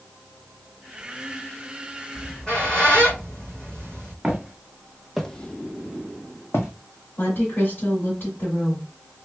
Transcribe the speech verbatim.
Monte Cristo looked at the room.